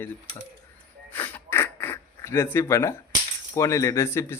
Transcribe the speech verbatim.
ఇది రెసిపీ అనా పోనీలే రెసిపీ